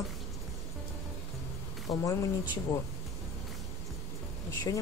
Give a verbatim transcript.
По-моему, ничего. Еще не